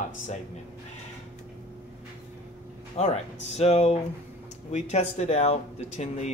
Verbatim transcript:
segment. All right, so we tested out the Tinley